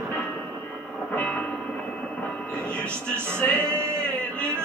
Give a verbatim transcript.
They used to say